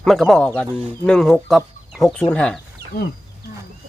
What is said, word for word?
มันก็มาออกกันหนึ่งหกกับหกศูนย์ห้า